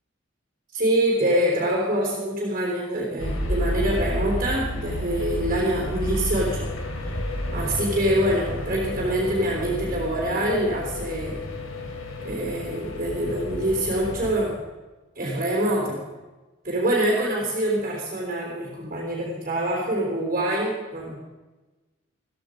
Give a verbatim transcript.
Sí, te trabajo hace muchos años de, de manera remota, desde el año dos mil dieciocho. Así que, bueno, prácticamente mi ambiente laboral hace, eh, desde el dos mil dieciocho es remoto. Pero bueno, he conocido en persona a mis compañeros de trabajo en Uruguay. Bueno,